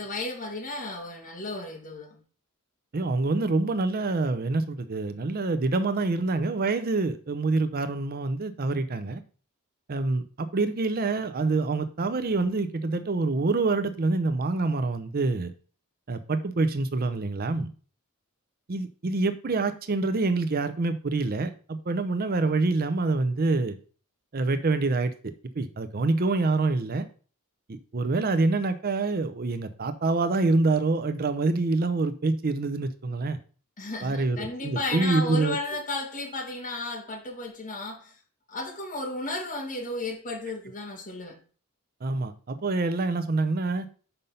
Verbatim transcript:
வயது பார்த்தீங்கன்னா, ஒரு நல்ல ஒரு இதுதான். ஐயோ! அவங்க வந்து ரொம்ப நல்ல என்ன சொல்றது? நல்ல திடமா தான் இருந்தாங்க. வயது முதிர்வு காரணமா வந்து தவறிட்டாங்க. அம் அப்படி இருக்கையில, அது அவங்க தவறி வந்து கிட்டத்தட்ட ஒரு 1 வருடத்துல வந்து இந்த மாங்கா மரம் வந்து அ பட்டு போயிடுச்சுன்னு சொல்லுவாங்க இல்லைங்களா? இது இது எப்படி ஆச்சுன்றது எங்களுக்கு யாருக்குமே புரியல. அப்ப என்ன பண்ணேன், வேற வழி இல்லாம அத வந்து அ வெட்ட வேண்டியது ஆயிடுச்சு. இப்ப அத கவனிக்கவும் யாரும் இல்ல. இ ஒருவேள அது என்னன்னாக்கா, எங்க தாத்தாவா தான் இருந்தாரோ! என்ற மாதிரிலாம் ஒரு பேச்சு இருந்ததுன்னு வச்சுக்கோங்களேன். பாரு இவருக்கு இந்த கண்டிப்பா. குழி ஏன்னா, ஒரு இருந்தது வருட காலத்திலேயே பார்த்தீங்கன்னா, அது பட்டு போச்சுன்னா, அதுக்கும் ஒரு உணர்வு வந்து ஏதோ ஏற்பட்டிருக்கு தான் நான் சொல்லுவேன். ஆமா. அப்போ எல்லாம் என்ன சொன்னாங்கன்னா